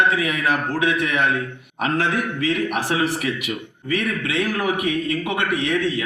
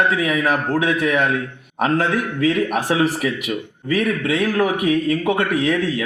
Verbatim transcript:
అయినా బూడిద చేయాలి అన్నది వీరి అసలు స్కెచ్. వీరి బ్రెయిన్ లోకి ఇంకొకటి ఏది